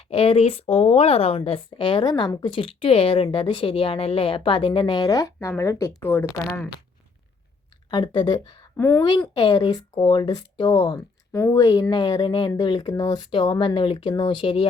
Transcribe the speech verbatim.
Air is all around us. Air നമുക്ക് ചുറ്റും air ഉണ്ട്, അത് ശരിയാണല്ലേ. അപ്പോൾ അതിൻ്റെ നേരെ നമ്മൾ ടിക്ക് കൊടുക്കണം. അടുത്തത് moving air is called Storm. Move ചെയ്യുന്ന എയറിനെ എന്ത് വിളിക്കുന്നു? സ്റ്റോം എന്ന് വിളിക്കുന്നു. ശരിയാണ്.